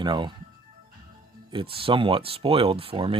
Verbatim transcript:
you know, it's somewhat spoiled for me.